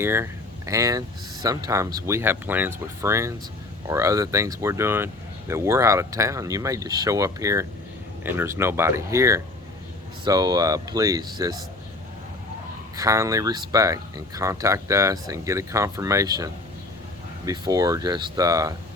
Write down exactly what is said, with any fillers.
here, and sometimes we have plans with friends or other things we're doing that we're out of town. You may just show up here and there's nobody here. So uh, please just kindly respect and contact us and get a confirmation before just uh,